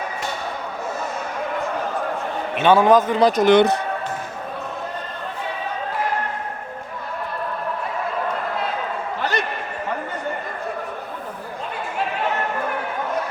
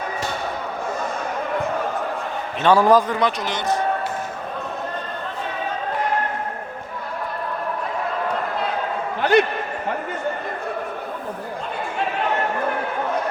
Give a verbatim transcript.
İnanılmaz bir maç oluyor.